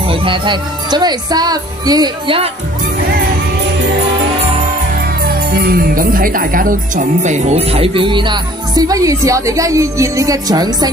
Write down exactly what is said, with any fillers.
去聽一聽，準備三二一。嗯，咁睇大家都準備好睇表演啦，事不宜遲，我哋而家以熱烈嘅掌聲。